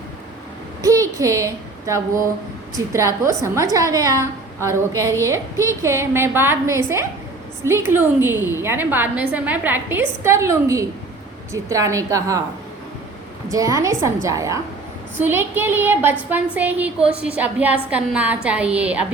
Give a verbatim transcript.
ठीक है। तब वो चित्रा को समझ आ गया और वो कह रही है ठीक है, मैं बाद में इसे लिख लूँगी, यानी बाद में से मैं प्रैक्टिस कर लूँगी। चित्रा ने कहा। जया ने समझाया, सुलेख के लिए बचपन से ही कोशिश अभ्यास करना चाहिए।